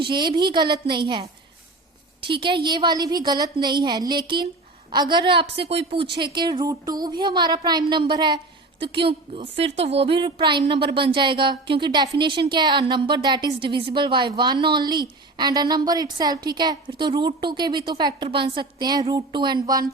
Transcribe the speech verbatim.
ये भी गलत नहीं है, ठीक है, ये वाली भी गलत नहीं है। लेकिन अगर आपसे कोई पूछे कि रूट टू भी हमारा प्राइम नंबर है तो क्यों, फिर तो वो भी प्राइम नंबर बन जाएगा, क्योंकि डेफिनेशन क्या है, a number that is divisible by one only and a number itself, ठीक है। तो रूट टू के भी तो फैक्टर बन सकते हैं, रूट टू एंड वन।